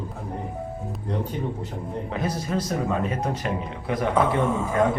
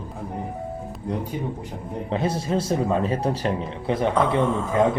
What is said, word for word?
아니, 면티를 보셨네. 헬스, 헬스를 많이 했던 체형이에요. 그래서 학교는 대학교